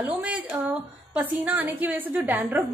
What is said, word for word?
बालों में पसीना आने की वजह से जो डैंड्रफ